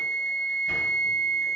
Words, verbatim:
(no speech)